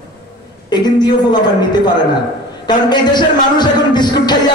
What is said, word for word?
এখান দিয়েও পোলাপান নিতে পারে না, কারণ এই দেশের মানুষ এখন বিস্কুট খাইয়া